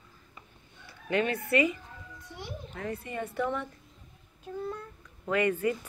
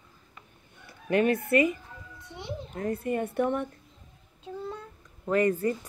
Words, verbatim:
Let me see. Let me see your stomach. Where is it?